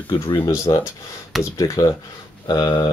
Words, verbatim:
good rumours that there's a particular uh,